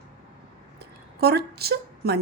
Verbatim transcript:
കുറച്ച് മഞ്ഞ